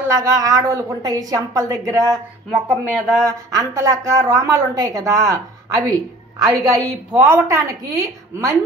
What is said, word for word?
లాగా ఆడోళ్ళకు ఉంటాయి చెంపల దగ్గర మొఖం మీద అంతలాగా రోమాలు ఉంటాయి కదా అవి అవిగా ఈ పోవటానికి మంచి